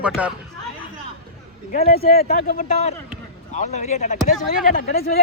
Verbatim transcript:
பட்டார் கணேஷ் தாக்கப்பட்டார். அவ்வளோ வெளியேட்டாடா கணேஷ் வெளியேட்டாடா கணேஷ் வெளியே